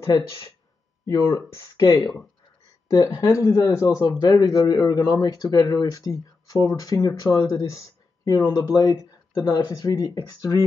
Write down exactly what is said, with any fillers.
touch your scale. The handle design is also very, very ergonomic, together with the forward finger joint that is here on the blade. The knife is really extremely